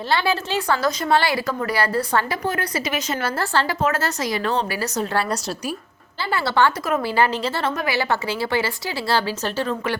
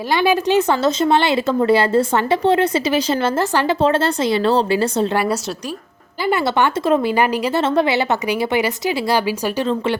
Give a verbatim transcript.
எல்லா நேரத்துலையும் சந்தோஷமாலாம் இருக்க முடியாது, சண்டை போடுற சுச்சுவேஷன் வந்தால் சண்டை போட தான் செய்யணும் அப்படின்னு சொல்கிறாங்க ஸ்ருதி. இல்லை நாங்கள் பார்த்துக்குறோம் மீனா, நீங்கள் தான் ரொம்ப வேலை பார்க்குறீங்க, போய் ரெஸ்ட் எடுங்க அப்படின்னு சொல்லிட்டு ரூம்குள்ளே